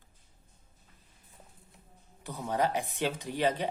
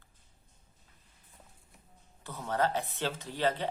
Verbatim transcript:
तो हमारा H C F three आ गया,